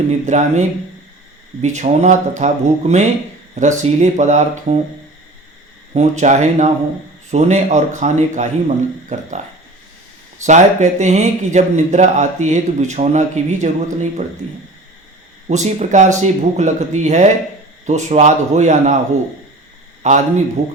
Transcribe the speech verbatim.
निद्रा में बिछौना तथा भूख में रसीले पदार्थ हों हो चाहे ना हो, सोने और खाने का ही मन करता है। साहब कहते हैं कि जब निद्रा आती है तो बिछौना की भी जरूरत नहीं पड़ती है। उसी प्रकार से भूख लगती है तो स्वाद हो या ना हो, आदमी भूख